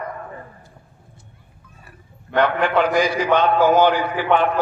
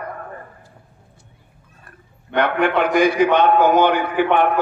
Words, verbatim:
मैं अपने प्रदेश की बात कहूं और इसकी बात